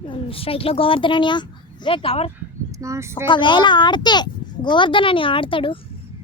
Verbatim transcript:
స్ట్రైక్లో గోవర్ధన్ అనియా ఒకవేళ ఆడితే గోవర్ధన్ అని ఆడతాడు.